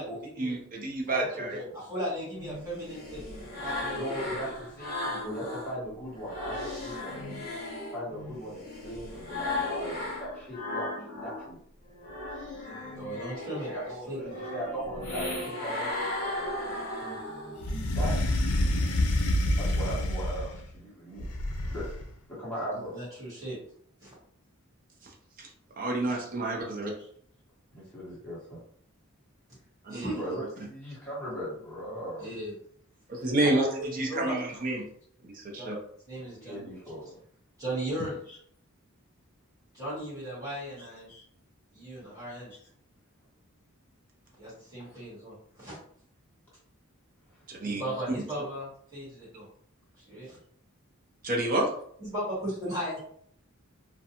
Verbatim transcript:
You do you bad, Joey? I feel like they give me a feminine thing. You know what you have to say? You have to find a good one. Find a good one. That shit wrong, natural. No, don't trim it. I don't think you say I don't want to die. That's what I want. Look, look at my eyebrows. Natural shit. I already know how to do my eyebrows already. Let me see what this girl said. Did you cameraman, bro? Yeah. What's his name? What's the D J's cameraman's name? He switched up. His name is Johnny. Johnny Urine. Johnny with a Y and a U and an R N. That's the same page as well. Johnny. His Baba, his Baba page it though. Johnny what? His Baba pushed the line.